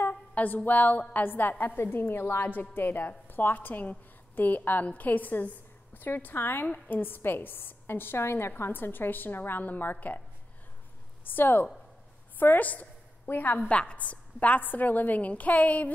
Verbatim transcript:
as well as that epidemiologic data, plotting the um, cases through time in space and showing their concentration around the market. So first, we have bats, bats that are living in caves.